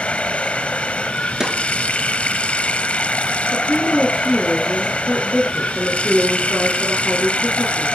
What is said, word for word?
The premium exterior is quite different from the premium inside for the highly protected